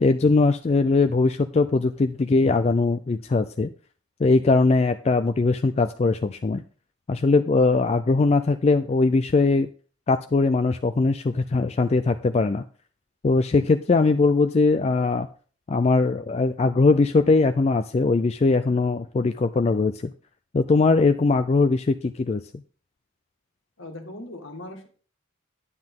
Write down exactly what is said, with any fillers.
এর জন্য আসলে ভবিষ্যৎটাও প্রযুক্তির দিকেই আগানো ইচ্ছা আছে। তো এই কারণে একটা মোটিভেশন কাজ করে সব সময়। আসলে আহ, আগ্রহ না থাকলে ওই বিষয়ে কাজ করে মানুষ কখনোই সুখে থা- শান্তিতে থাকতে পারে না। তো সেক্ষেত্রে আমি বলবো যে আহ, আমার আ- আগ্রহের বিষয়টাই এখনো আছে, ওই বিষয়ে এখনো পরিকল্পনা রয়েছে। তো তোমার এরকম আগ্রহের বিষয় কি কি রয়েছে? আহ দেখো বন্ধু, আমার